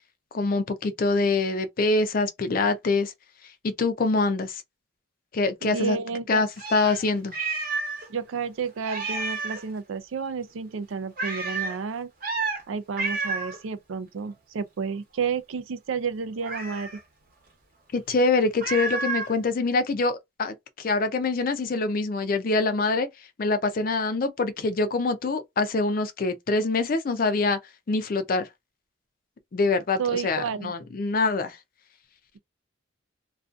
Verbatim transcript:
como un poquito de, de pesas, pilates. ¿Y tú cómo andas? ¿Qué, qué haces, Bien, qué yo, has estado haciendo? yo acabo de llegar de una clase de natación, estoy intentando aprender a nadar. Ahí vamos a ver si de pronto se puede. ¿Qué, qué hiciste ayer del Día de la Madre? Qué chévere, qué chévere lo que me cuentas. Y mira que yo, ah, que ahora que mencionas, hice lo mismo. Ayer Día de la Madre me la pasé nadando porque yo como tú, hace unos que tres meses no sabía ni flotar. De verdad, o Todo sea, igual. no, nada.